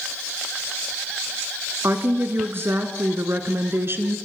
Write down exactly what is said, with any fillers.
I can give you exactly the recommendations